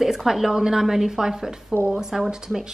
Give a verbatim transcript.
It's quite long and I'm only five foot four, so I wanted to make